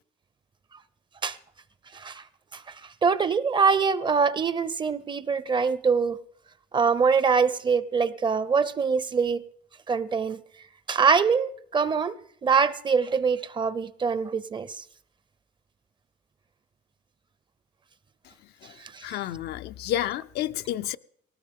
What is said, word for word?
Totally. I have uh, even seen people trying to uh, monetize sleep, like uh, watch me sleep content. I mean, come on, that's the ultimate hobby turned business. Huh, yeah, it's insane.